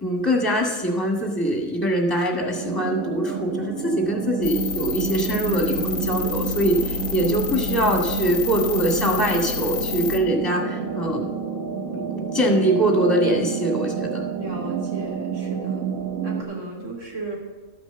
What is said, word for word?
嗯，更加喜欢自己一个人呆着，喜欢独处，就是自己跟自己有一些深入的灵魂交流，所以也就不需要去过度地向外求，去跟人家，呃，建立过多的联系了，我觉得。了解，是的。那可能就是